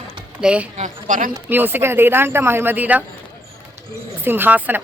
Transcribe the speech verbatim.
Music ഇതാണ്ട് മഹിമതിയുടെ സിംഹാസനം.